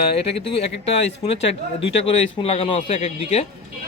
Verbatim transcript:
এটা কিন্তু এক একটা স্পুনের চার দুইটা করে স্পুন লাগানো আছে এক এক দিকে।